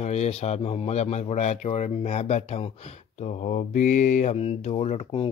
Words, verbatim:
और ये साथ मोहम्मद अहमद पढ़ाया और मैं बैठा हूँ। तो हो भी हम दो लड़कों